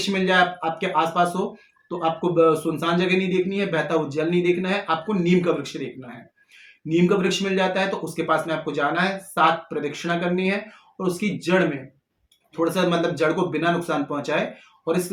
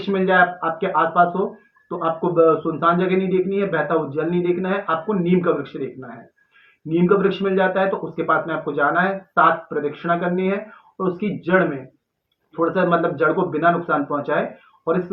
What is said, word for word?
मिल जाए आपके आसपास हो तो आपको सुनसान जगह नहीं देखनी है, बहता हुआ जल नहीं देखना है, आपको नीम का वृक्ष देखना है। नीम का वृक्ष मिल जाता है तो उसके पास में आपको जाना है, सात प्रदक्षिणा करनी है और उसकी जड़ में थोड़ा सा मतलब जड़ को बिना नुकसान पहुंचाए और इस